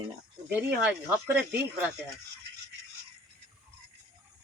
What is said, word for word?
দেরি হয়, ঝপ করে দিই ঘোরাতে হয়।